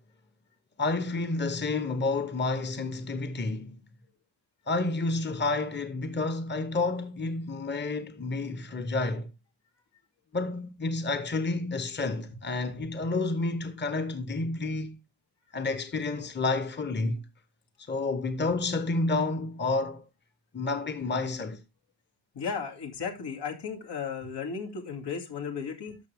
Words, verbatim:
I feel the same about my sensitivity. I used to hide it because I thought it made me fragile. But it's actually a strength and it allows me to connect deeply and experience life fully. So without shutting down or numbing myself. Yeah, exactly. I think uh, learning to embrace vulnerability